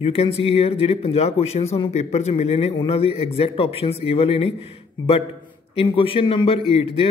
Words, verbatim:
you can see here जिहड़े पचास question सानूं पेपर च मिले ने उन्हां दे एग्जैक्ट ऑप्शनस ए वाले ने but in question number eight there